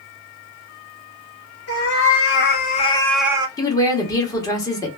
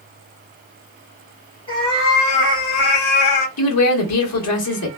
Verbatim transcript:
You would wear the beautiful dresses that